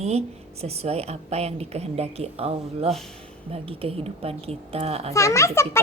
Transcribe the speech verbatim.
sesuai apa yang dikehendaki Allah bagi kehidupan kita agar hidup kita